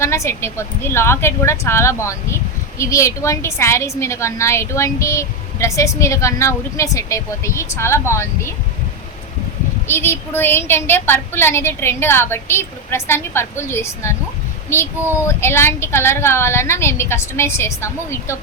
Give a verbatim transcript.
కన్నా సెట్ అయిపోతుంది. లాకెట్ కూడా చాలా బాగుంది. ఇవి ఎటువంటి శారీస్ మీద కన్నా ఎటువంటి డ్రెస్సెస్ మీద కన్నా ఉరికినే సెట్ అయిపోతాయి. చాలా బాగుంది. ఇది ఇప్పుడు ఏంటంటే పర్పుల్ అనేది ట్రెండ్ కాబట్టి ఇప్పుడు ప్రస్తుతానికి పర్పుల్ చూపిస్తున్నాను. మీకు ఎలాంటి కలర్ కావాలన్నా మేము మీకు కస్టమైజ్ చేస్తాము. వీటితో